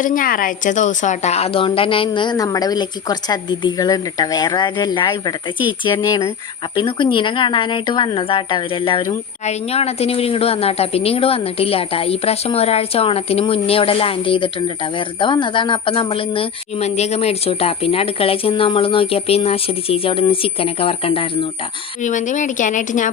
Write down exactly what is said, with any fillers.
ഒരു ഞായറാഴ്ച ദിവസമാട്ടാ. അതുകൊണ്ട് തന്നെ ഇന്ന് നമ്മുടെ വീട്ടിലേക്ക് കുറച്ച് അതിഥികളുണ്ട് കേട്ടോ. വേറെ ആരുമല്ല, ഇവിടുത്തെ ചേച്ചി തന്നെയാണ്. അപ്പം ഇന്ന് കുഞ്ഞിനെ കാണാനായിട്ട് വന്നതാട്ടാ അവരെല്ലാവരും. കഴിഞ്ഞ ഓണത്തിന് ഇവർ ഇങ്ങോട്ട് വന്നാട്ടാ, പിന്നെ ഇങ്ങോട്ട് വന്നിട്ടില്ല കേട്ടാ. ഈ പ്രാവശ്യം ഒരാഴ്ച ഓണത്തിന് മുന്നേ ഇവിടെ ലാൻഡ് ചെയ്തിട്ടുണ്ട് കേട്ടോ. വെറുതെ വന്നതാണ്. അപ്പം നമ്മൾ ഇന്ന് കുഴിമന്തിയൊക്കെ മേടിച്ചു കേട്ടാ. പിന്നെ അടുക്കളയിൽ ചെന്ന് നമ്മൾ നോക്കിയപ്പോൾ ഇന്ന് അശ്വതി ചേച്ചി അവിടെ നിന്ന് ചിക്കനൊക്കെ വറക്കണ്ടായിരുന്നു കേട്ടോ. കുഴിമന്തി മേടിക്കാനായിട്ട് ഞാൻ